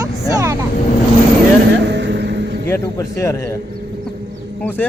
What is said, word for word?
share share હે gate ઉપર share હે શું છે